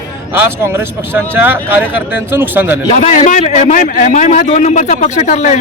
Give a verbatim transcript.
आज काँग्रेस पक्षांच्या कार्यकर्त्यांचं नुकसान झालेलं आहे. दादा एमआय एमआय एमआयएम हा दोन नंबरचा पक्ष ठरलाय.